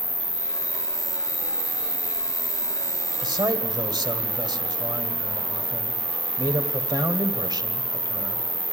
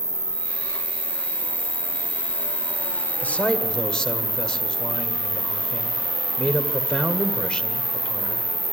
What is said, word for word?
The sight of those seven vessels lying in the offing made a profound impression upon her.